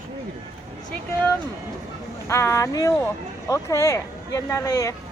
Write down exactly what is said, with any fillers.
지금 아 new okay 옛날에